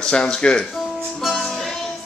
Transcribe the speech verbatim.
Sounds good.